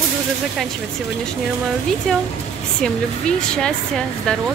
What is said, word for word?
Буду уже заканчивать сегодняшнее мое видео. Всем любви, счастья, здоровья.